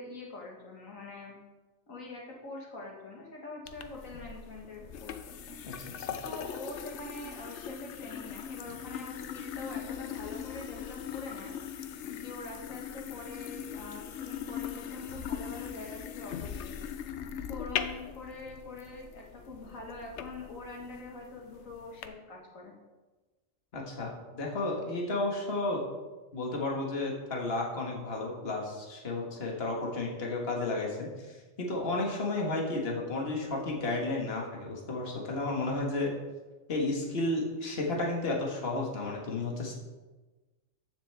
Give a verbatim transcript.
ইয়ে করার জন্য, মানে ওই একটা কোর্স করার জন্য, সেটা হচ্ছে হোটেল ম্যানেজমেন্টের কোর্স। তো ও সেখানে শেফের ট্রেনিং নেয়। এবার ওখানে আমার স্কিলটাও এতটা ভালো করে ডেভেলপ করে নেয় যে ওর আস্তে আস্তে পরে কিছুদিন পরে খুব ভালো ভালো জায়গা থেকে অফার করে। তো ওরকম করে করে একটা খুব ভালো, এখন ওর আন্ডারে হয়তো দুটো শেফ কাজ করে। আচ্ছা, দেখো এটা অবশ্য বলতে পারবো যে তার লাক অনেক ভালো, প্লাস সে হচ্ছে তার অপরচুনিটিটাকেও কাজে লাগাইছে। কিন্তু অনেক সময় হয় কি, দেখো তোমার যদি সঠিক গাইডলাইন না থাকে, বুঝতে পারছো, তাহলে আমার মনে হয় যে এই স্কিল শেখাটা কিন্তু এত সহজ না। মানে তুমি হচ্ছে